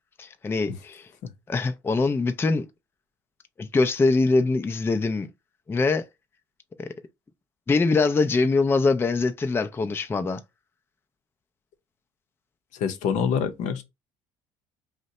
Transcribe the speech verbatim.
Hani onun bütün gösterilerini izledim ve e, beni biraz da Cem Yılmaz'a benzetirler konuşmada. Ses tonu olarak mı yoksa?